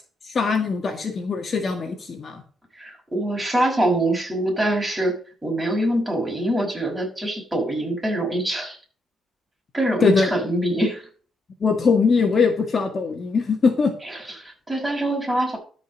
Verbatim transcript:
刷那种短视频或者社交媒体吗？我刷小红书，但是我没有用抖音，我觉得就是抖音更容易沉，更容易对对，沉迷。我同意，我也不刷抖音。对，但是会刷小